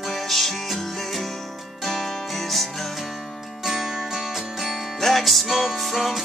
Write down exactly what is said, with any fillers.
where she lay is numb, like smoke from